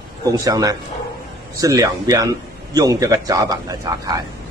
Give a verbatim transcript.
工箱呢是两边用这个夹板来夹开。